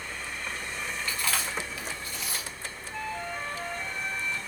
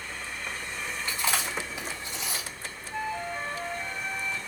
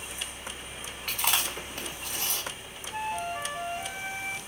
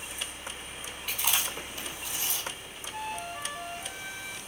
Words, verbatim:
(no speech)